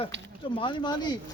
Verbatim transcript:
좀 많이 많이